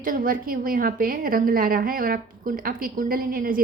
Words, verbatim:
चल वर्क ही वो यहाँ पे रंग ला रहा है और आप कुंड आपकी कुंडलिनी एनर्जी